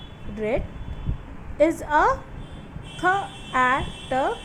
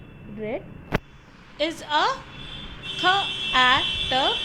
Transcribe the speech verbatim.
Red is a th at